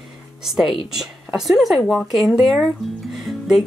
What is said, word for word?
stage. As soon as I walk in there, they